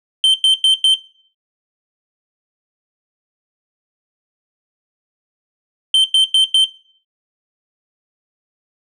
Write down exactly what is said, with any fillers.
(no speech)